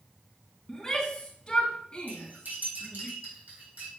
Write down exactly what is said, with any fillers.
Mister Penis.